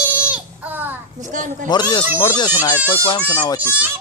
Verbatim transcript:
मुर्दे मुर्दे सुनाए कोई पोएम सुनाओ अच्छी सी।